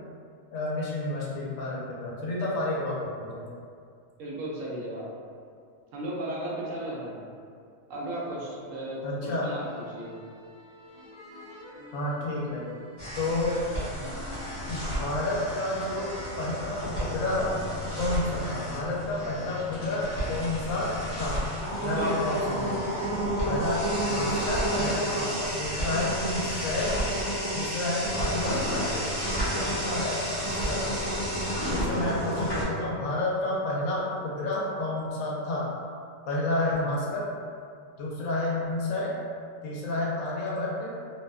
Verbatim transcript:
Miss university Bharat के तरफ से। रीता फारिग हुआ करती थी। बिल्कुल सही जवाब। हम लोग बराबर पे चल रहे हैं। अगला क्वेश्चन अच्छा। क्वेश्चन आप पूछिए। हाँ ठीक है। तो भारत का जो पहला मुद्रा कौन सा था? भारत का पहला मुद्रा कौन सा था? पहला भारत का पहला मुद्रा कौन सा था? पहला है भास्कर, दूसरा है इंसैट, तीसरा है आर्यभट्ट,